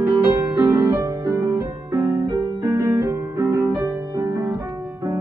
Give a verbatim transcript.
(no speech)